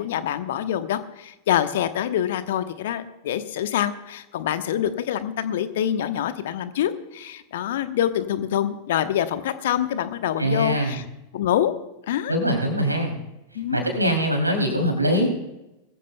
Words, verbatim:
nhà bạn bỏ vô góc, chờ xe tới đưa ra thôi thì cái đó dễ xử sau, còn bạn xử được mấy cái lăn tăn li ti nhỏ nhỏ thì bạn làm trước. Đó, vô từng thùng, từng thùng, rồi bây giờ phòng khách xong cái bạn bắt đầu bạn vô À, phòng ngủ, đó. đúng rồi, đúng rồi ha. À, Ừm. tính ra nghe bạn nói vậy cũng hợp lý.